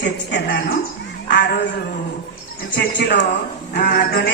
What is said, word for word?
చర్చికి వెళ్ళాను. ఆ రోజు చర్చిలో డొనేషన్